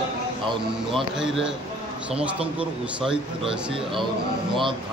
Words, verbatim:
आ नुआखाई रे समस्त उत्साहित रही और नुआ